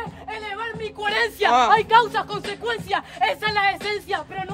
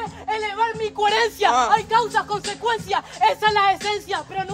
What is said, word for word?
elevar mi coherencia. Hay causas, consecuencias. Esa es la esencia, pero no